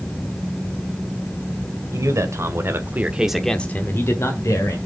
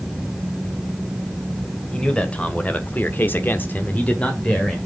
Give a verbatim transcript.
He knew that Tom would have a clear case against him, and he did not dare